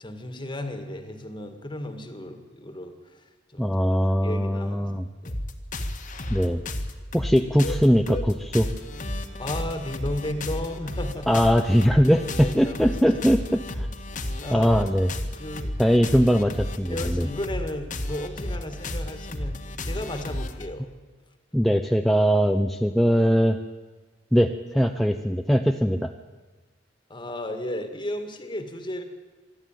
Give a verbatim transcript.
점심시간에 이제 해주는 그런 음식으로 좀 여행이 아, 나왔습니다. 네. 혹시 국수입니까, 국수? 아, 딩동댕동. 아, 되겠네. 아, 아, 네. 그, 다행히 금방 맞췄습니다. 네. 이번에는 뭐 음식 하나 생각하시면 제가 맞춰볼게요. 네, 제가 음식을, 네, 생각하겠습니다. 생각했습니다. 아, 예. 이 음식의 주재